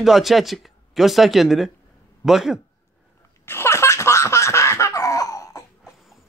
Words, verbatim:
Şimdi açığa çık. Göster kendini. Bakın.